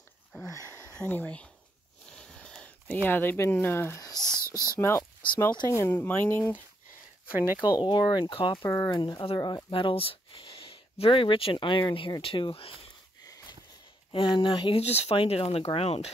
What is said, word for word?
Uh, anyway. But yeah, they've been uh, smelt, smelting and mining for nickel ore and copper and other metals. Very rich in iron here too. And uh, you can just find it on the ground.